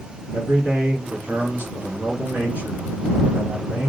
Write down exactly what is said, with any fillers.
every day the terms of a noble nature, that I may